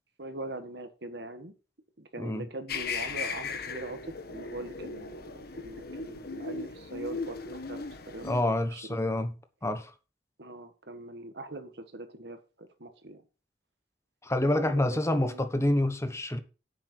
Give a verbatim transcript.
الراجل وجع دماغ كده يعني، كان اللي مم. كاتبه عمرو عمرو خير عاطف، اللي هو اللي كان ألف الصياد برضه بتاع الصياد. اه عارف الصياد، عارف. اه كان من أحلى المسلسلات اللي هي في في مصر يعني. خلي بالك احنا اساسا مفتقدين يوسف الشريف.